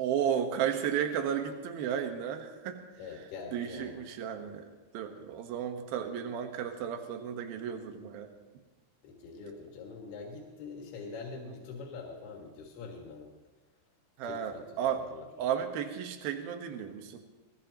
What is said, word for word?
Oo, Kayseri'ye kadar gittim ya yine. Evet, geldim. Değişikmiş yani. O zaman bu tar- benim Ankara taraflarına da geliyordur baya. E, geliyordur canım. Ya gitti şeylerle YouTuber'larla falan videosu var İlhan'ın. Ha, Tur tur atıyor a- ediyorlar. abi peki hiç tekno dinliyor musun?